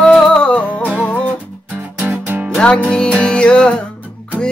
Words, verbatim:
Oh, lock me up.